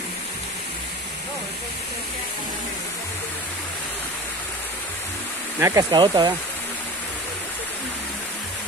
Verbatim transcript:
Una cascadota, ¿verdad?